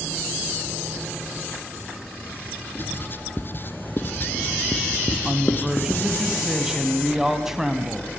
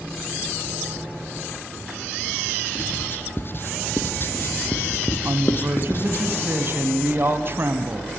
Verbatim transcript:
On the verge of the decision, we all trembled.